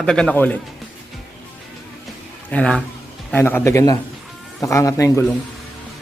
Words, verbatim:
Nakadagan ako ulit. Yan ha. Ay, nakadagan na. Nakangat na yung gulong.